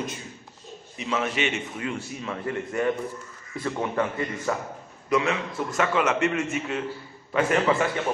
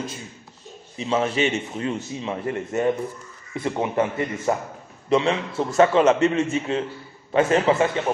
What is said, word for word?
Il mangeait les fruits aussi, il mangeait les herbes, il se contentait de ça. Donc même, c'est pour ça que la Bible dit que, c'est un passage qui a